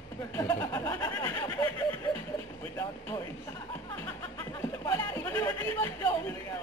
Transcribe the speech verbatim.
Without voice. Wala rin yung